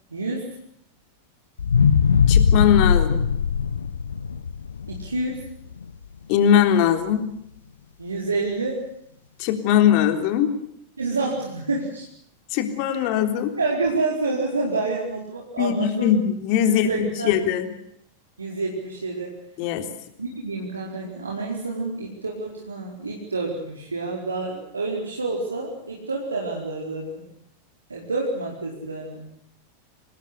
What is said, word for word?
yüz. Çıkman lazım. iki yüz. İnmen lazım. yüz elli. Çıkman lazım. yüz altmış. Çıkman lazım. Kanka sen söylesen daha iyi. yüz yetmiş yedi. yüz yetmiş yedi. Yes. Ne bileyim kanka, anayasanın ilk dört ha, ilk dörtmüş ya. Daha öyle bir şey olsa ilk dört demezler zaten. E, dört maddesi de.